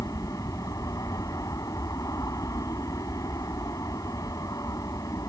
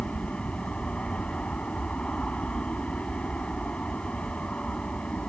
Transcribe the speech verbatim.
(no speech)